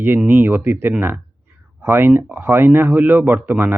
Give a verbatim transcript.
যে নি অতীতের না, হয় হয় না হলো বর্তমান,